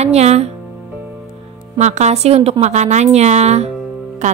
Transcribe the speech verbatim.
Makasih untuk makanannya.